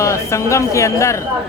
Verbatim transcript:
संगम के अंदर